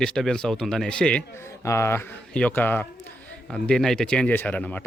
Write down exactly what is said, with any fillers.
Disturbance అవుతుందనేసి ఈ యొక్క దీన్ని అయితే చేంజ్ చేశారన్నమాట.